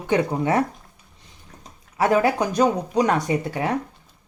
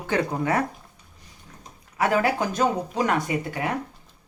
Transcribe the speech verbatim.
இருக்குங்க. அதோட கொஞ்சம் உப்பு நான் சேர்த்துக்கிறேன்.